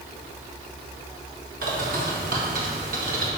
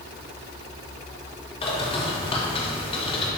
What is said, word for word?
(no speech)